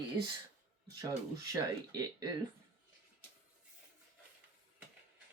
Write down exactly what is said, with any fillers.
which I will show you.